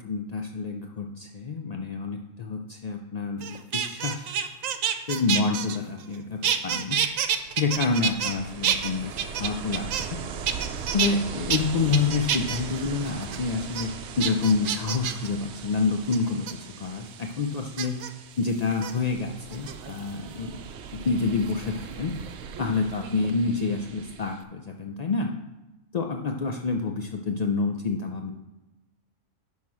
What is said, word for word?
টা আসলে ঘটছে মানে অনেকটা হচ্ছে আপনার বিশ্বাসের মর্যাদাটা আপনি এভাবে পান। যে কারণে আপনার আসলে এরকম খারাপও লাগছে। তবে এরকম ধরনের সিদ্ধান্তগুলো না আপনি আসলে যেরকম সাহস খুঁজে পাচ্ছেন না নতুন কোনো কিছু করার। এখন তো আসলে যেটা হয়ে গেছে আ আপনি যদি বসে থাকেন তাহলে তো আপনি নিজেই আসলে stuck হয়ে যাবেন, তাই না? তো আপনার তো আসলে ভবিষ্যতের জন্য চিন্তা ভাবনা